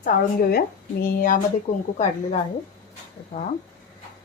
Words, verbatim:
चाळून घेऊया. मी यामध्ये कुंकू काढलेला आहे. बघा